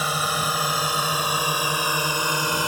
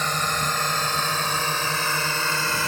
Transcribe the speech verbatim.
(no speech)